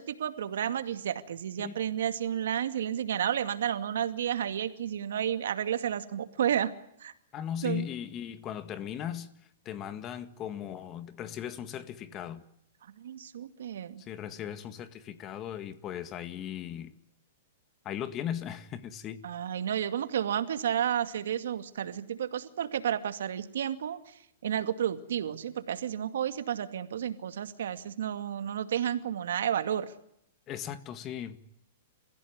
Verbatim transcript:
tipo de programas, yo ¿será que sí se aprende así online? Si le enseñarán o le mandan a uno unas guías ahí X y uno ahí arréglaselas como pueda. Ah, no, sí, No. y, y cuando terminas, te mandan como, recibes un certificado. Ay, súper. Sí, recibes un certificado y pues ahí, ahí lo tienes, sí. Ay, no, yo como que voy a empezar a hacer eso, a buscar ese tipo de cosas, porque para pasar el tiempo en algo productivo, ¿sí? Porque así decimos hobbies y pasatiempos en cosas que a veces no, no nos dejan como nada de valor. Exacto, sí.